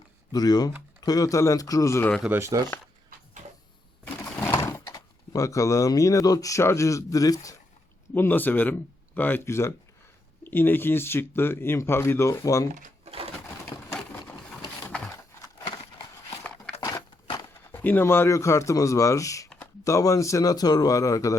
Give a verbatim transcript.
duruyor. Toyota Land Cruiser arkadaşlar. Bakalım. Yine Dodge Charger Drift. Bunu da severim. Gayet güzel. Yine ikincisi çıktı. Impavido One. Yine Mario Kart'ımız var. Davan Senator var arkadaşlar.